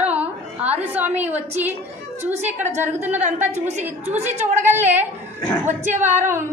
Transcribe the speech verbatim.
ఆరుస్వామి వచ్చి చూసి ఇక్కడ జరుగుతున్నదంతా చూసి చూసి చూడగలే వచ్చే వారం